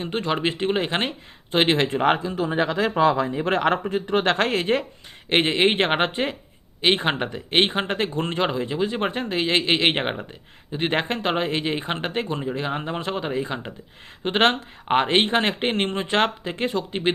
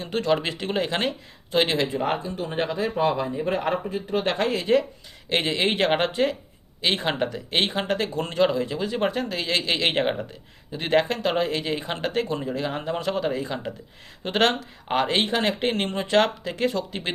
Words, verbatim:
কিন্তু ঝড় বৃষ্টিগুলো এখানেই তৈরি হয়েছিল, আর কিন্তু অন্য জায়গা থেকে প্রভাব হয়নি। এবারে আর একটা চিত্র দেখাই, এই যে এই যে এই জায়গাটা হচ্ছে এইখানটাতে এইখানটাতে ঘূর্ণিঝড় হয়েছে, বুঝতে পারছেন? তো এই এই এই জায়গাটাতে যদি দেখেন তাহলে এই যে এইখানটাতে ঘূর্ণিঝড়, এখানে আন্দামান সাগর, তাহলে এইখানটাতে। সুতরাং আর এইখানে একটি নিম্নচাপ থেকে শক্তি